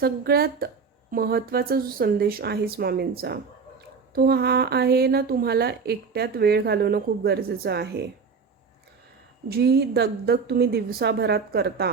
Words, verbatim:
सगळ्यात महत्त्वाचा जो संदेश आहे स्वामींचा तो हा आहे ना, तुम्हाला एकट्यात वेळ घालवणं खूप गरजेचं आहे. जी दगदग तुम्ही दिवसाभरात करता